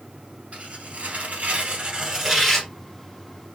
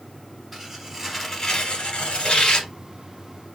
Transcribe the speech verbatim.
(no speech)